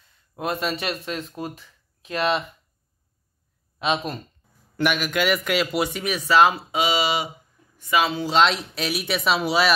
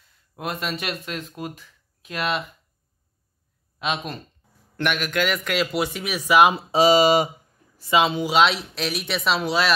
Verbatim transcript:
O să încerc să-i scut chiar acum. Dacă credeți că e posibil să am uh, samurai, Elite Samurai